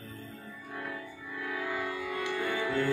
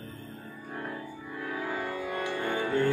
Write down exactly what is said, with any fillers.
(no speech)